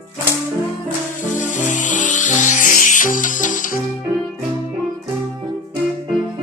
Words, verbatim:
(no speech)